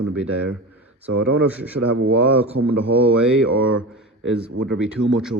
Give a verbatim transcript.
going to be there. So I don't know if should I have a wall coming the whole way, or is would there be too much